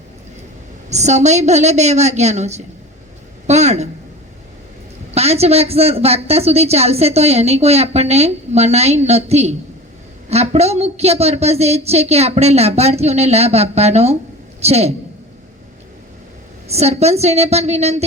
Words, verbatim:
સમય ભલે બે વાગ્યાનો છે પણ પાંચ વાગતા સુધી ચાલશે તો એની કોઈ આપણને મનાઈ નથી. આપણો મુખ્ય પર્પઝ એ જ છે કે આપણે લાભાર્થીઓને લાભ આપવાનો છે. સરપંચશ્રીને પણ વિનંતી